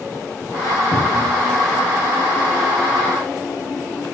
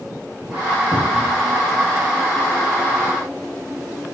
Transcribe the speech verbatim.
(no speech)